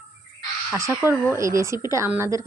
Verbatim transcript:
আশা করব এই রেসিপিটা আপনাদের